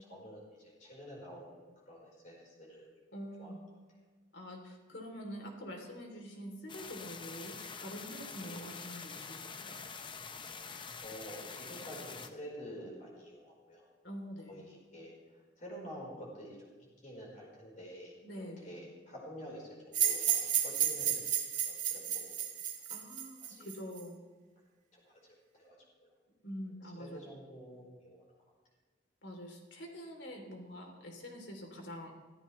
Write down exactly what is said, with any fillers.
저는 이제 최근에 나온 그런 SNS를 좀 좋아하는 어. 것 같아요. 아 그러면은 아까 말씀해 주신 스레드 말고 다른 플랫폼 이용하시는 거 있으실까요? 어 지금까지는 스레드 많이 이용하고요. 어 네. 거의 이게 새로 나온 것들이 좀 있기는 할 텐데 네. 그렇게 파급력 있을 정도로 많이 퍼지는 그런 플랫폼은 아 아직 그죠. 접하지를 못해 가지고요. 음 아 스레드 맞아요. 정도 이용하는 것 같아요. 맞아요. 스 최근에 뭔가 SNS에서 가장